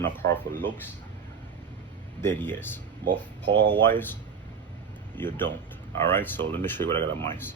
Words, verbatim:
powerful looks, then yes. But power wise, you don't. All right, so let me show you what I got on mine.